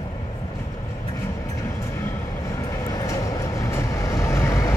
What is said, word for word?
(no speech)